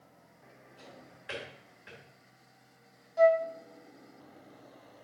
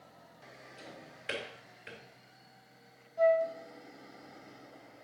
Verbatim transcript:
(no speech)